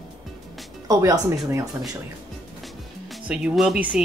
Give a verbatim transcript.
Oh, we also make something else. Let me show you. So you will be seeing